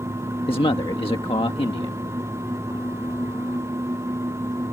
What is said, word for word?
His mother is a Kaw Indian.